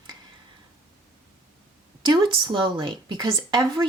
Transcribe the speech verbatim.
Do it slowly, because every